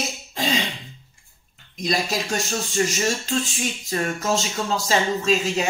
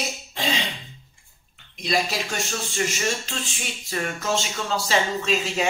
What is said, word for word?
il a quelque chose, ce jeu. Tout de suite, quand j'ai commencé à l'ouvrir hier,